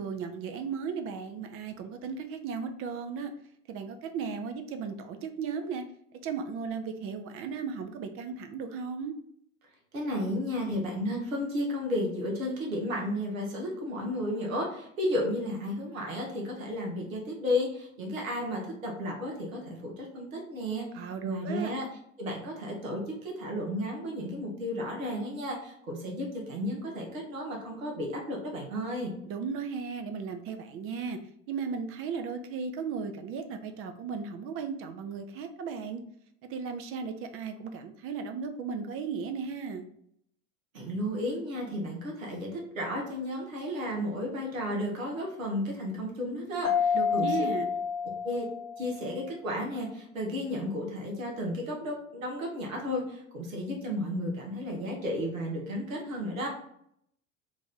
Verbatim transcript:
Vừa nhận dự án mới nè bạn, mà ai cũng có tính cách khác nhau hết trơn đó. Thì bạn có cách nào á giúp cho mình tổ chức nhóm nè, để cho mọi người làm việc hiệu quả đó mà không có bị căng thẳng được không? Cái này á nha thì bạn nên phân chia công việc dựa trên cái điểm mạnh nè và sở thích của mỗi người nữa. Ví dụ như là ai hướng ngoại á, thì có thể làm việc giao tiếp đi, những cái ai mà thích độc lập á, thì có thể phụ trách phân tích nè. Ờ, được Ngoài ra á. á, thì bạn có thể tổ chức cái thảo luận ngắn với những cái mục tiêu rõ ràng ấy nha, cũng sẽ giúp cho cả nhóm có thể kết nối mà không có bị áp lực đó bạn ơi. Đúng đó ha, để mình làm theo bạn nha. Nhưng mà mình thấy là đôi khi có người cảm giác là vai trò của mình không có quan trọng bằng người khác các bạn. Vậy thì làm sao để cho ai cũng cảm thấy là đóng góp của mình có ý nghĩa này ha? Bạn lưu ý nha, thì bạn có thể giải thích rõ cho nhóm thấy là mỗi vai trò đều có góp phần cái thành công chung hết á. Được Thường xuyên nha. chia chia sẻ cái kết quả nè và ghi nhận cụ thể cho từng cái góc đốc đóng góp nhỏ thôi cũng sẽ giúp cho mọi người cảm thấy là giá trị và được gắn kết hơn nữa đó.